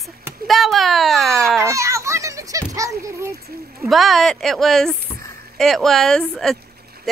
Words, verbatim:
Bella! I, I wanted the chip challenge in here too. But it was, it was a